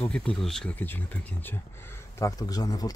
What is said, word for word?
Okietniku troszeczkę takie dziwne pęknięcie. Tak, to grzane